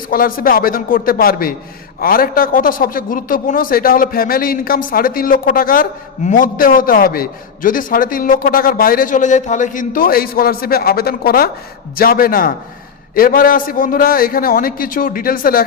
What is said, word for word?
স্কলারশিপে আবেদন করতে পারবে। আর একটা কথা সবচেয়ে গুরুত্বপূর্ণ, সেটা হলো ফ্যামিলি ইনকাম সাড়ে তিন লক্ষ টাকার মধ্যে হতে হবে। যদি সাড়ে তিন লক্ষ টাকার বাইরে চলে যায় তাহলে কিন্তু এই স্কলারশিপে আবেদন করা যাবে না। এবারে আসি বন্ধুরা, এখানে অনেক কিছু ডিটেলসে